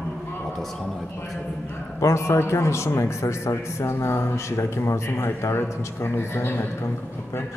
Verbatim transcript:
պատասխան այդպիսով։ Պարոն Սահակյան, հիշում եք, Սերժ Սարգսյանը Շիրակի մարզում հայտարարեց, ինչ կան ուզեն, այդ կան կփոփեն։